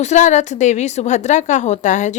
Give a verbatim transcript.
दूसरा रथ देवी सुभद्रा का होता है